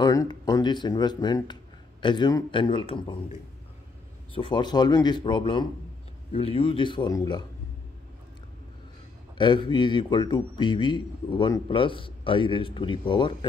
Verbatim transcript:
earned on this investment assume annual compounding. So for solving this problem, we will use this formula. F V is equal to P V one plus I raised to the power